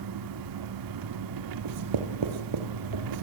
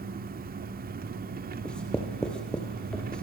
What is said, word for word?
(no speech)